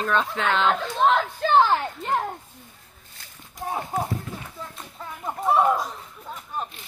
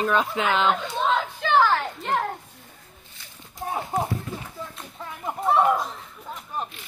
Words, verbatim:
rough now. That's a long shot! Yes! Oh, you just stuck the timer. Hold on.